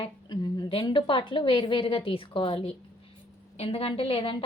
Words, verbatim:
రెండు పార్ట్లు వేరువేరుగా తీసుకోవాలి, ఎందుకంటే లేదంటే